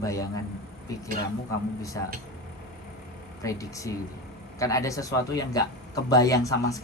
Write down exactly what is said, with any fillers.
bayangan pikiranmu kamu bisa prediksi gitu. Kan ada sesuatu yang nggak kebayang sama sekali.